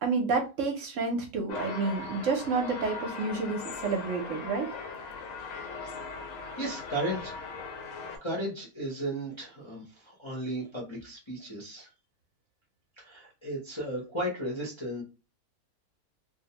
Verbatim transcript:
I mean, that takes strength too. I mean, just not the type of usually celebrated, right? Yes, courage. Courage isn't um, only public speeches. It's uh, quite resistance